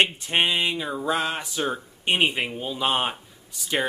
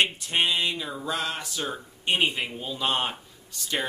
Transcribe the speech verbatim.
egg tang or rice or anything will not scare